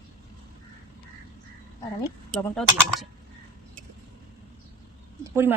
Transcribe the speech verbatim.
আর আমি লবণটাও দিয়ে দিচ্ছি পরিমাণ